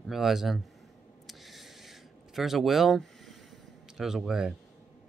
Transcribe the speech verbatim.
I'm realizing if there's a will, there's a way.